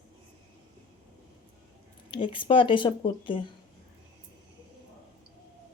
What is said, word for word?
Expert এসব করতে।